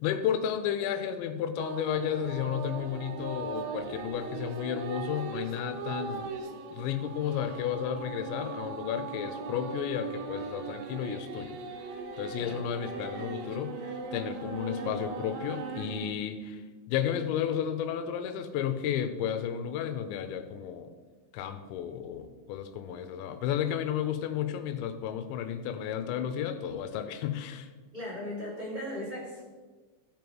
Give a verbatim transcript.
No importa dónde viajes, no importa dónde vayas, así sea un hotel muy bonito o cualquier lugar que sea muy hermoso, no hay nada tan rico como saber que vas a regresar a un lugar que es propio y al que puedes estar tranquilo y es tuyo. Entonces sí, es uno de mis planes en el futuro, tener como un espacio propio. Y ya que a mi esposa le gusta tanto la naturaleza, espero que pueda ser un lugar en donde haya como campo o cosas como esas. A pesar de que a mí no me guste mucho, mientras podamos poner internet de alta velocidad, todo va a estar bien. Claro, mientras tengas relax.